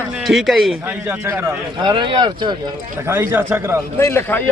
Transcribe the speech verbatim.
ਠੀਕ ਹੈ ਜੀ। ਅਠਾਰਾਂ ਹਜ਼ਾਰ ਚ ਹੋ ਗਿਆ। ਲਿਖਾਈ ਚਾਚਾ ਕਰਾ ਲਓ। ਨਹੀਂ ਲਿਖਾਈ